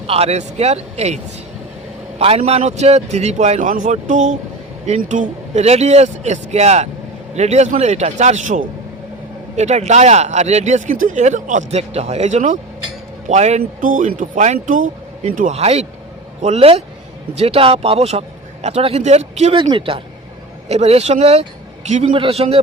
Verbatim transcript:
আর square H. পায়ের মান হচ্ছে three point one four two into radius square. Radius মানে এটা চারশো, এটা ডায়া, আর রেডিয়াস কিন্তু এর অর্ধেকটা হয়, এই জন্য point two into point two into height করলে যেটা পাবো সব এতটা কিন্তু এর কিউবিক মিটার। এবার এর সঙ্গে কিউবিক মিটারের সঙ্গে